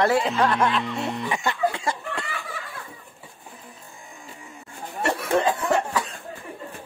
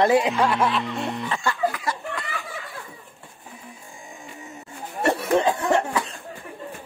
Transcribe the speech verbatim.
Ali.